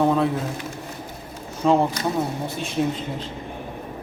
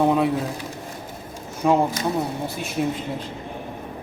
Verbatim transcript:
Zamana göre. Şuna baksana nasıl işlemişler.